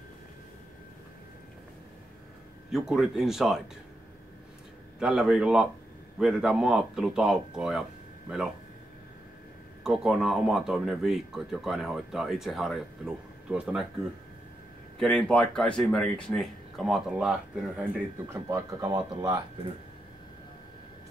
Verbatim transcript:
Jukurit Inside. Tällä viikolla vietetään maaottelutaukoa ja meillä on kokonaan omatoiminen viikko, että jokainen hoitaa itse harjoittelu. Tuosta näkyy Kenin paikka esimerkiksi, niin kamat on lähtenyt, Henrittuksen paikka, kamat on lähtenyt.